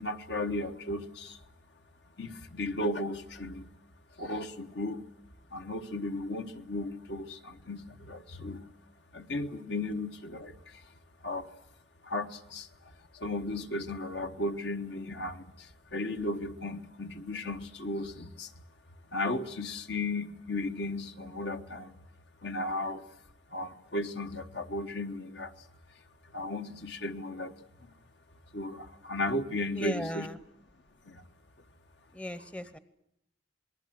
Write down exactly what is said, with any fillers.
naturally adjusts if they love us truly, for us to grow, and also they will want to grow with us and things like that. So I think we've been able to like have asked some of those questions that are bothering me, and I really love your con- contributions towards it. I hope to see you again some other time when I have um, questions that are bothering me that I wanted to shed more light on. So, and I hope you enjoyed the session. Yeah. Yeah. Yes, yes.